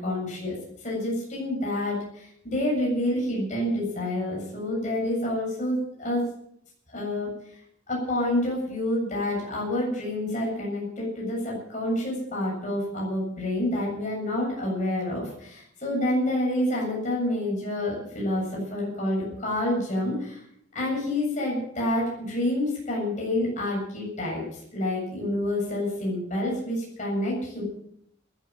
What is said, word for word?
conscious, suggesting that they reveal hidden desires. So there is also a, a, a point of view that our dreams are connected to the subconscious part of our brain that we are not aware of. So then there is another major philosopher called Carl Jung, and he said that dreams contain archetypes like universal symbols which connect